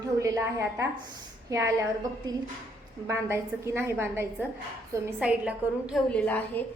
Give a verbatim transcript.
ठेवलेलं आहे. आता हे आल्यावर बघतील बांधायचं की नाही बांधायचं. सो मी साईडला करून ठेवलेलं आहे.